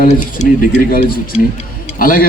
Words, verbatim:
College వచ్చినాయి, degree college వచ్చినాయి. అలాగే